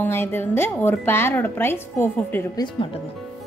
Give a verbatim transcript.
இது வந்து ஒரு பேரோட ப்ரைஸ் ஃபோர் ஃபிஃப்டி ருபீஸ் மட்டும்தான்.